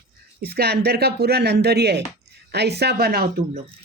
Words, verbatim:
इसका अंदर का पूरा नंदरिया है, ऐसा बनाओ तुम लोग।